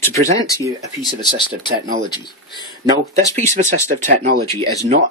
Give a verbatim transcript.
to present to you a piece of assistive technology. Now, this piece of assistive technology is not